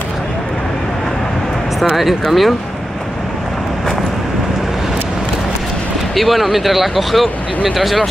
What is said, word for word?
Está ahí el camión. Y bueno, mientras la cogió, mientras yo la